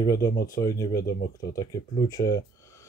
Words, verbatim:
Nie wiadomo co i nie wiadomo kto. Takie plucie